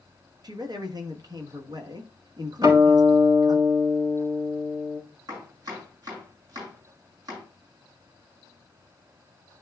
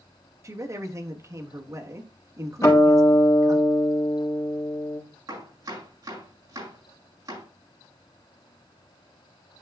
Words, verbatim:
She read everything that came her way, including his